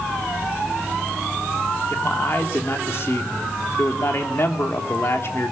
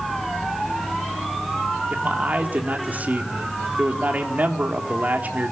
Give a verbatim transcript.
If my eyes did not deceive me, there was not a member of the Lachmere